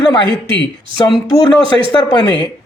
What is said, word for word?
माहिती संपूर्ण सविस्तरपणे